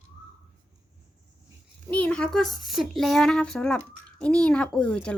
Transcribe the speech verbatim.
นี่นะครับก็เสร็จแล้วนะครับสำหรับไอ้นี่นะครับโอ้ยจะ